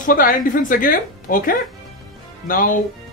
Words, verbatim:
for the iron defense again. Okay. Now